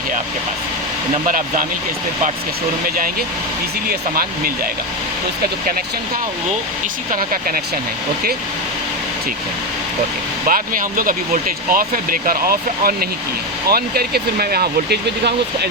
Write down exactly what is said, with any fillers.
है आपके पास नंबर आप जामिल के स्पेयर पार्ट्स के शोरूम में जाएंगे, इजीली ये सामान मिल जाएगा। तो इसका जो कनेक्शन था वो इसी तरह का कनेक्शन है। ओके, ठीक है, ओके। बाद में हम लोग अभी वोल्टेज ऑफ है, ब्रेकर ऑफ है, ऑन नहीं किए, ऑन करके फिर मैं यहाँ वोल्टेज भी दिखाऊंगा उसको।